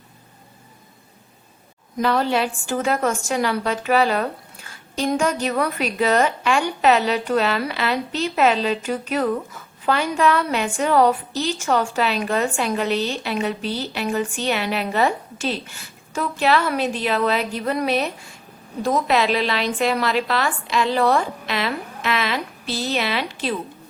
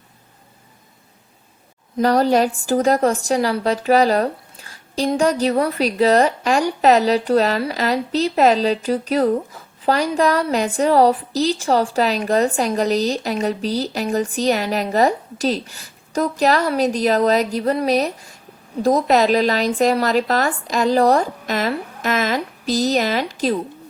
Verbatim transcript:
Now let's do the question number twelve. In the given figure, L parallel to M and P parallel to Q, find the measure of each of the angles, angle A, angle B, angle C and angle D. तो क्या हमें दिया हुआ है given में दो parallel lines है हमारे पास L और M and P and Q.